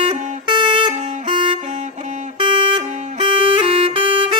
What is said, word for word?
(no speech)